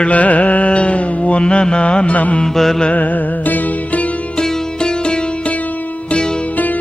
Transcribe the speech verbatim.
உன்னை நான் நம்பல.